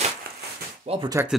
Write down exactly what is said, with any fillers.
Well protected